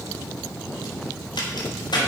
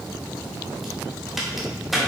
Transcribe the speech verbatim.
(no speech)